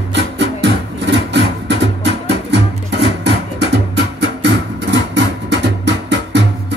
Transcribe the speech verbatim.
(no speech)